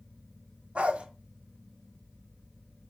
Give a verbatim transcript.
(no speech)